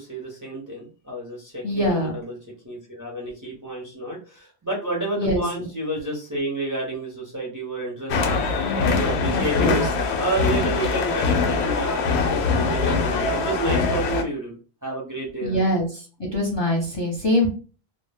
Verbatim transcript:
say the same thing. I was just checking and Yeah. double checking if you have any key points or not. But whatever the Yes. points you were just saying regarding the society were interesting and you were appreciating, uh, really we can connect that. And it was nice talking to you, dude. Have a great day ahead. Yes. It was nice. Same. Same